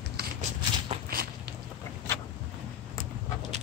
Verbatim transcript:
(no speech)